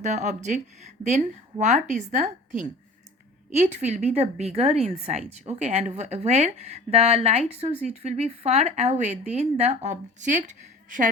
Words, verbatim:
the object, then what is the thing? It will be the bigger in size, okay, and where the light source it will be far away, then the object shall